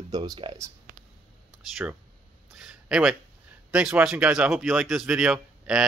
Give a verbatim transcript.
those guys. It's true. Anyway, thanks for watching, guys. I hope you like this video.